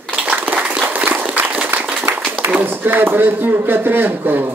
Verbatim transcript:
Пускай братів Катренко.